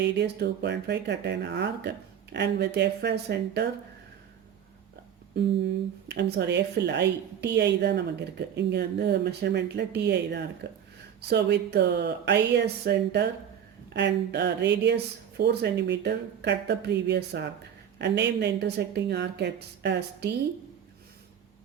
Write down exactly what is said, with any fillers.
radius two point five, cut an arc, and with F as center, um, I'm sorry, F இல்லை I, T I தான் நமக்கு இருக்குது. இங்கே வந்து மெஷர்மெண்ட்டில் T I தான் இருக்குது. So with I as center and uh, radius four centimeter, cut the previous arc and name the intersecting arc as, as T.